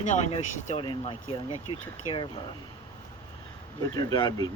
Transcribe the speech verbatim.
No, I know she still didn't like you, and yet you took care of her. But your dad was